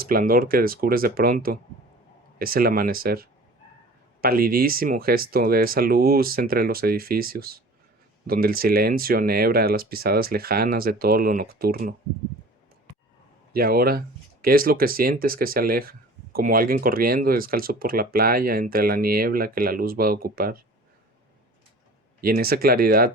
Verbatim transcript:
resplandor que descubres de pronto es el amanecer. Palidísimo gesto de esa luz entre los edificios, donde el silencio enhebra las pisadas lejanas de todo lo nocturno. Y ahora, ¿qué es lo que sientes que se aleja? Como alguien corriendo descalzo por la playa entre la niebla que la luz va a ocupar. Y en esa claridad